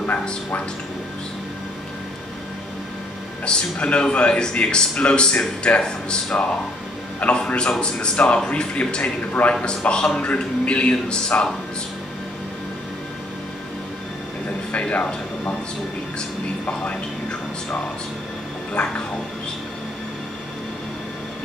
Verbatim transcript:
mass white dwarfs. A supernova is the explosive death of a star, and often results in the star briefly obtaining the brightness of a hundred million suns. They then fade out over months or weeks and leave behind neutron stars, or black holes.